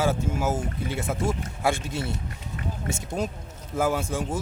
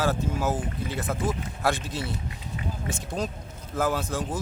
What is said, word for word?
Para time mau que liga satu harus begini. Meskipun lawan Selangor